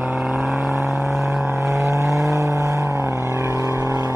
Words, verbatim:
(no speech)